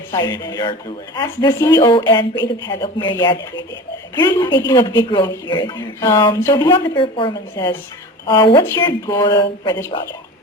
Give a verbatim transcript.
excited. We are too. As the C E O and creative head of Myriad Entertainment, you're taking a big role here. Um, so beyond the performances, uh, what's your goal for this project?